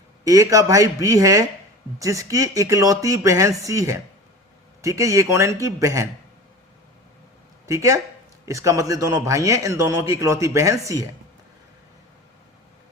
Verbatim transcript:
ए का भाई बी है जिसकी इकलौती बहन सी है, ठीक है, ये कौन है, इनकी बहन, ठीक है, इसका मतलब दोनों भाई हैं, इन दोनों की इकलौती बहन सी है।